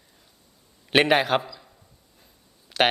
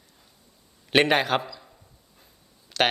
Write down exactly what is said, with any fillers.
เล่นได้ครับ